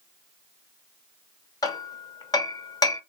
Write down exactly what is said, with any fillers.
(no speech)